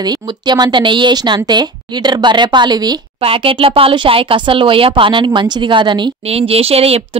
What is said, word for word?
ముత్యమంత నెయ్యి వేసిన అంతే. లీటర్ బర్రె పాలు ఇవి. ప్యాకెట్ల పాలు షాయికి అస్సలు పోయా, పానానికి మంచిది కాదని నేను చేసేదే చెప్తున్నా.